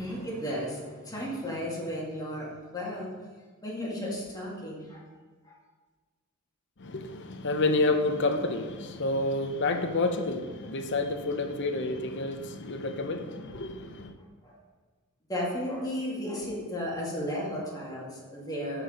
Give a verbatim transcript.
It does. Time flies when you're, well, when you're just talking. And when you have good company. So back to Portugal. Beside the food and feed, anything else you'd recommend? Definitely visit the Azulejo tiles. They're